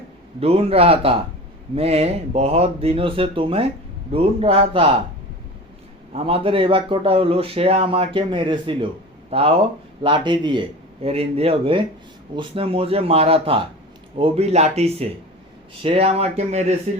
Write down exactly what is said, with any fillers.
ढूंढ रहा था। मैं बहुत दिनों से तुम्हें ढूंढ रहा था। আমাদের এই বাক্যটা হলো সে আমাকে মেরেছিল, তাও লাঠি দিয়ে। এর হিন্দি হবে उसने मुझे मारा था वो भी लाठी से। সে আমাকে মেরেছিল